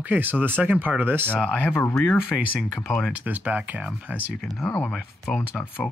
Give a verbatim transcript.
Okay, so the second part of this, uh, I have a rear-facing component to this back cam, as you can, I don't know why my phone's not focused.